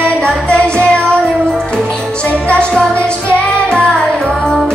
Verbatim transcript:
Na tej zielonej łódki, szeptasz